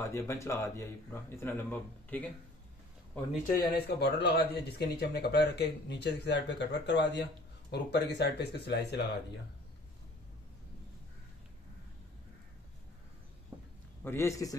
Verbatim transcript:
दिया, बंच लगा दिया ये पूरा इतना लंबा, ठीक है। और नीचे यानी इसका बॉर्डर लगा दिया, जिसके नीचे हमने कपड़ा रख के नीचे की साइड पे कटवर्क करवा दिया और ऊपर की साइड पे इसको सिलाई से लगा दिया। और ये इसकी